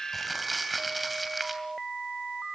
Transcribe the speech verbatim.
(no speech)